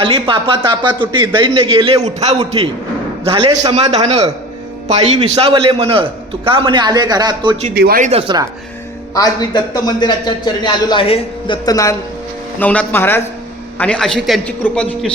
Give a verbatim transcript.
आली पापा तापा तुटी, दैन्य गेले उठा उठी, झाले समाधान पायी विसावले मन, तुका म्हणे आले घरात तोची दिवाळी दसरा. आज मी दत्त मंदिराच्या चरणी आलेलो आहे, दत्त ना नवनाथ महाराज, आणि अशी त्यांची कृपादृष्टी